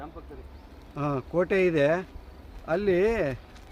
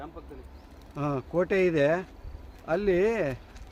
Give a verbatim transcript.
ಹಾಂ ಕೋಟೆ ಇದೆ ಅಲ್ಲಿ